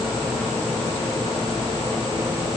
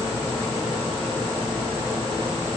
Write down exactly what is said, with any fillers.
(no speech)